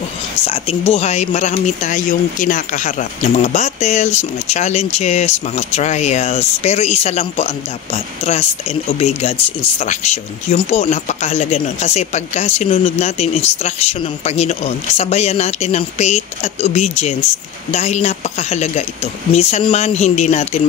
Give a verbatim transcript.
Sa ating buhay, marami tayong kinakaharap na mga battles, mga challenges, mga trials. Pero isa lang po ang dapat, trust and obey God's instruction. Yun po, napakahalaga nun. Kasi pagka sinunod natin instruction ng Panginoon, sabayan natin ng faith at obedience dahil napakahalaga ito. Minsan man, hindi natin